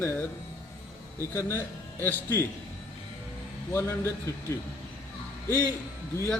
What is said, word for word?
এখানে ST one hundred fifty এই দুই